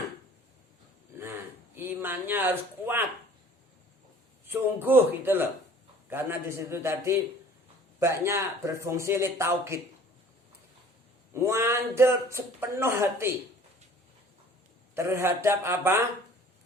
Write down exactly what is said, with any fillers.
Nah, imannya harus kuat, sungguh gitu loh. Karena di situ tadi baknya berfungsi li taukid, ngandel sepenuh hati terhadap apa?